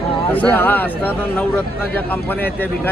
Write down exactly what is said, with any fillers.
तसं हा असताना नवरत्न ज्या कंपन्या आहेत त्या विकास